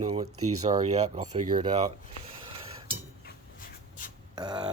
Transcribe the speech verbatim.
I don't know what these are yet, but I'll figure it out. Uh,